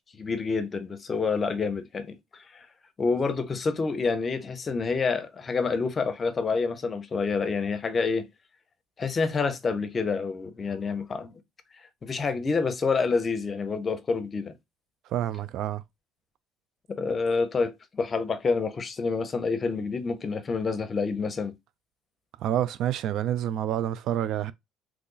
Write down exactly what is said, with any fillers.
كبير جدًا، بس هو لأ جامد يعني، وبرضه قصته يعني إيه تحس إن هي حاجة مألوفة أو حاجة طبيعية مثلًا أو مش طبيعية، لأ يعني هي حاجة إيه، تحس إن هي اتهرست قبل كده أو يعني م ما فيش حاجة جديدة بس هو لأ لذيذ يعني برضه أفكاره جديدة. فاهمك آه. آآ طيب حابب بعد كده لمّا نخش السينما مثلًا أي فيلم جديد ممكن الأفلام اللي نازلة في العيد مثلًا. خلاص ماشي، نبقى ننزل مع بعض نتفرّج على ح